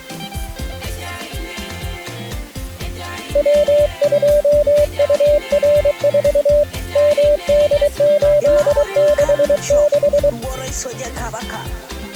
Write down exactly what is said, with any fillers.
Imam Khan Show, Boris Soja Kabaka.